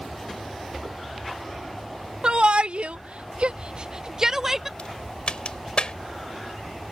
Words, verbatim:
Who are you? Get, get away from...